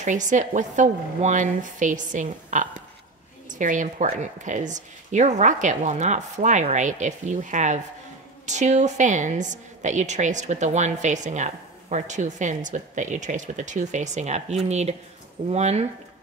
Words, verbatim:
Trace it with the one facing up. It's very important because your rocket will not fly right if you have two fins that you traced with the one facing up, or two fins with, that you traced with the two facing up. You need one